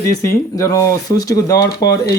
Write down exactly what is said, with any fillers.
দিয়েছি যেন সুইচটিকে দেওয়ার পর এই